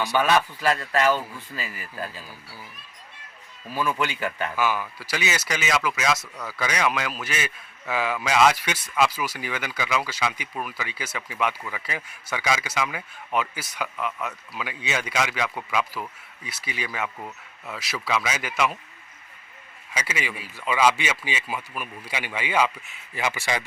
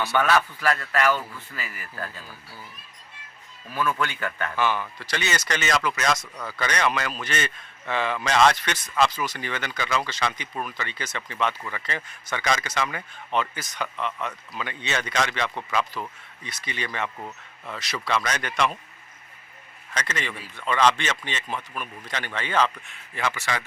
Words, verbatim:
अम्बाला फुसला जाता है और घुस नहीं देता जंगल में, मोनोपोली करता है। हाँ, तो चलिए इसके लिए आप लोग प्रयास करें। मैं मुझे आ, मैं आज फिर आप लोगों से निवेदन कर रहा हूँ कि शांतिपूर्ण तरीके से अपनी बात को रखें सरकार के सामने, और इस मैंने ये अधिकार भी आपको प्राप्त हो, इसके लिए मैं आपको शुभकामनाएं देता हूँ, है कि नहीं योगेंद्र? और आप भी अपनी एक महत्वपूर्ण भूमिका निभाइए। आप यहाँ पर शायद